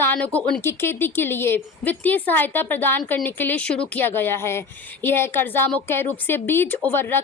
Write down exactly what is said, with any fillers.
किसानों को उनकी खेती के लिए वित्तीय सहायता प्रदान करने के लिए शुरू किया गया है। यह कर्जा मुख्य रूप से बीज, उर्वरक,